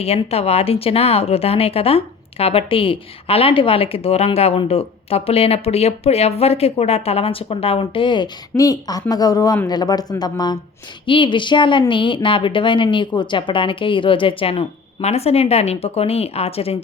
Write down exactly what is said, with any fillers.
ఎంత వాదించినా వృధానే కదా. కాబట్టి అలాంటి వాళ్ళకి దూరంగా ఉండు. తప్పు లేనప్పుడు ఎప్పుడు ఎవ్వరికి కూడా తలవంచకుండా ఉంటే నీ ఆత్మగౌరవం నిలబడుతుందమ్మా. ఈ విషయాలన్నీ నా బిడ్డవైన నీకు చెప్పడానికే ఈరోజు వచ్చాను. మనసు నిండా నింపుకొని ఆచరించి